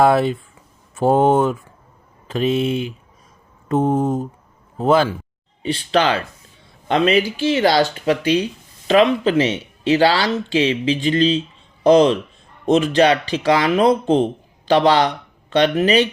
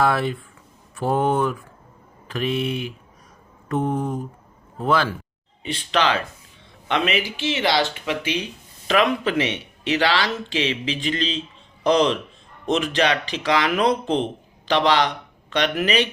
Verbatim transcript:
five, four, three, two, one, start. अमेरिकी राष्ट्रपति Trump ने ईरान के बिजली और ऊर्जा ठिकानों को तबाह करने